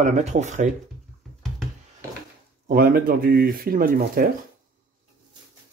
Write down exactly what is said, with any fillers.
On va la mettre au frais. On va la mettre dans du film alimentaire.